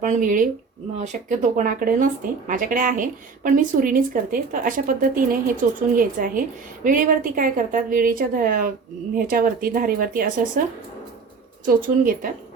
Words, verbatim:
पण वेळी शक्यतो कोणाकडे नसते, माझ्याकडे आहे पण मी सुरीनेच करते. तर अशा पद्धतीने हे चोचून घ्यायचं आहे. वेळीवरती काय करतात, वेळीच्या ध ह्याच्यावरती धारेवरती असं असं चोचून घेतात.